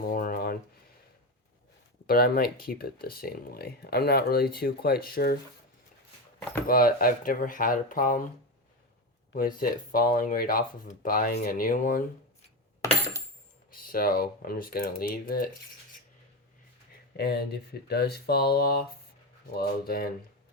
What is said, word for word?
more on. But I might keep it the same way. I'm not really too quite sure. But I've never had a problem with it falling right off of buying a new one. So I'm just going to leave it. And if it does fall off, well then